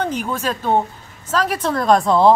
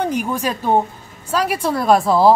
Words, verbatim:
이곳에 또 쌍계천을 가서